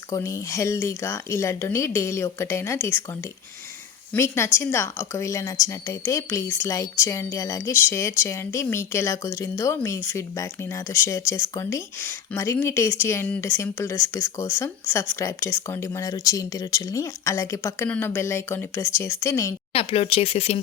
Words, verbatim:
కొని హెల్దీగా ఈ లడ్డుని డైలీ ఒక్కటైనా తీసుకోండి. మీకు నచ్చిందా? ఒకవేళ నచ్చినట్టయితే ప్లీజ్ లైక్ చేయండి, అలాగే షేర్ చేయండి. మీకు ఎలా కుదిరిందో మీ ఫీడ్బ్యాక్ని నాతో షేర్ చేసుకోండి. మరిన్ని టేస్టీ అండ్ సింపుల్ రెసిపీస్ కోసం సబ్స్క్రైబ్ చేసుకోండి మన రుచి ఇంటి రుచుల్ని. అలాగే పక్కనున్న బెల్ ఐకాన్ని ప్రెస్ చేస్తే నేను అప్లోడ్ చేసే సింపుల్